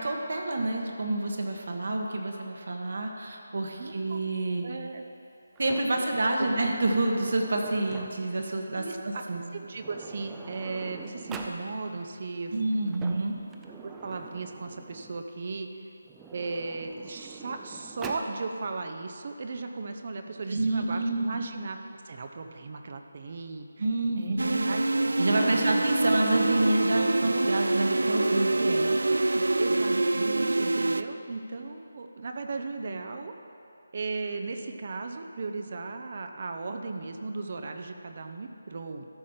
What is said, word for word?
cautela, né, de como você vai falar, o que você vai falar, porque É. tem a privacidade, né, do dos seus pacientes, das suas das Isso, a assim. se eu digo assim, eh, vocês se incomodam se eu f Uhum. duas palavrinhas com essa pessoa aqui, eh, só só de eu falar isso, eles já começam a olhar a pessoa de cima a baixo, Hum. imaginar: "Será o problema que ela tem?" É, Uhum. sabe. E já vai prestar atenção, as anteninhas já estão ligadas ali para ouvir o que é. Exatamente, entendeu. Então, na verdade, o ideal é, nesse caso, priorizar a a ordem mesmo dos horários de cada um e pronto.